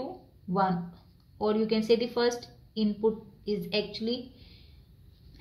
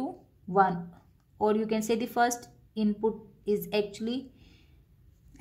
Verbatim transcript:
one, or you can say the first input is actually